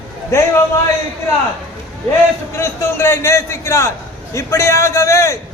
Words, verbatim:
தெய்வமாய் இருக்கிறார். இயேசு கிறிஸ்து உங்களை நேசிக்கிறார். இப்படியாகவே